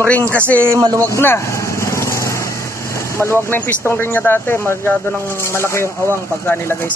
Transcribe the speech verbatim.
Ring kasi maluwag na. Maluwag na yung piston ring niya dati. Masyado nang malaki yung awang pagka nilagay